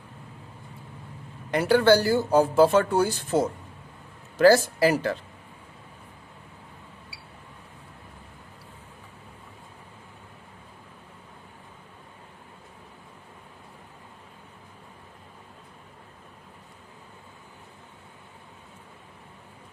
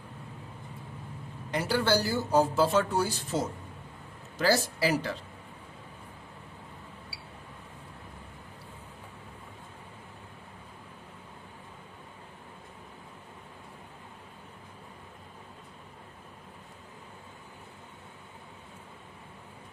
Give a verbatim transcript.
Enter value of buffer two is four. Press enter.